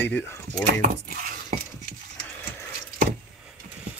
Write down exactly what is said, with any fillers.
it orient